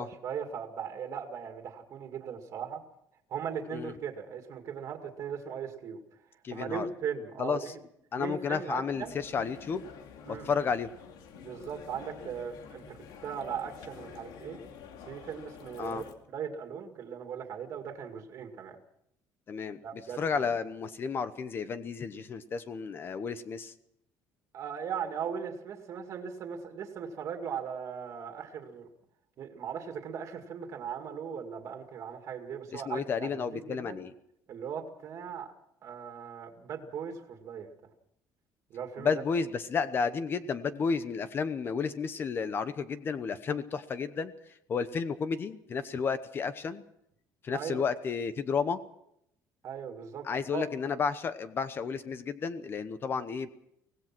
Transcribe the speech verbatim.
شويه فب... لا يعني بيضحكوني جدا الصراحه. هما الاثنين دول كده، اسمه كيفن هارت والتاني ده اسمه ايس كيوب. كيفن هارت خلاص انا ممكن افهم اعمل سيرش على اليوتيوب واتفرج عليهم. بالظبط. عندك انت كنت بتتفرج على اكشن ومش عارف ايه، في فيلم اسمه رايت الون اللي انا بقول لك عليه ده، وده كان جزئين كمان. تمام. بتتفرج على ممثلين معروفين زي فان ديزل، جيسون ستاثام، ويل سميث؟ آه يعني اه ويل سميث مثلا لسه لسه متفرج له على اخر، معرفش اذا كان ده اخر فيلم كان عمله ولا بقى ممكن يعمل حاجه جديده، بس اسمه ايه تقريبا او بيتكلم عن ايه؟ اللي هو بتاع باد بويز فور لايف ده. باد بويز بس لا ده قديم جدا. باد بويز من الافلام ويل سميث العريقه جدا والافلام التحفه جدا. هو الفيلم كوميدي في نفس الوقت في اكشن في نفس أيوة. الوقت في دراما. ايوه بالظبط. عايز اقول لك ان انا بعشق بعشق ويل سميث جدا، لانه طبعا ايه